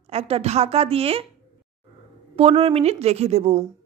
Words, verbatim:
একটা ঢাকা দিয়ে পনেরো মিনিট রেখে দেব।